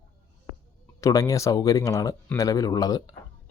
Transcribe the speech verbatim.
തുടങ്ങിയ സൗകര്യങ്ങളാണ് നിലവിലുള്ളത്.